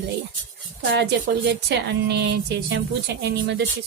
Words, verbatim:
લઈએ. તો આ જે કોલગેટ છે અને જે શેમ્પુ છે એની મદદથી